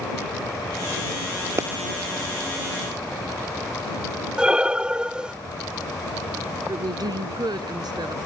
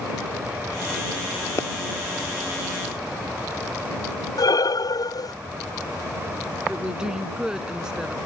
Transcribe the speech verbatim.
It will do you good instead of